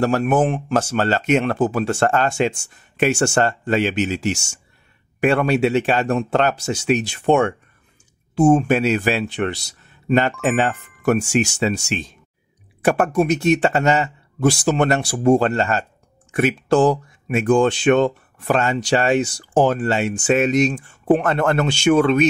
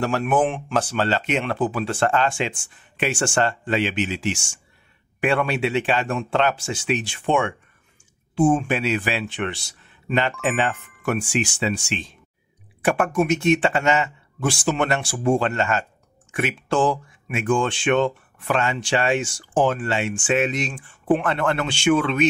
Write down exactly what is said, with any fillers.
naman mong mas malaki ang napupunta sa assets kaysa sa liabilities. Pero may delikadong trap sa stage four. Too many ventures, not enough consistency. Kapag kumikita ka na, gusto mo nang subukan lahat. Crypto, negosyo, franchise, online selling, kung ano-anong sure win.